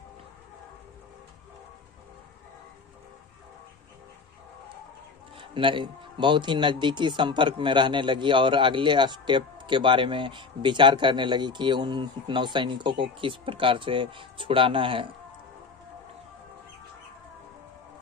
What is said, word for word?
बहुत ही नज़दीकी संपर्क में रहने लगी और अगले स्टेप के बारे में विचार करने लगी कि उन नौसैनिकों को किस प्रकार से छुड़ाना है।